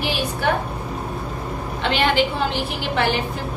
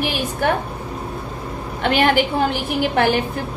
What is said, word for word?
इसका अब यहाँ देखो हम लिखेंगे पहले